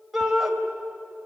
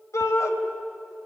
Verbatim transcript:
(no speech)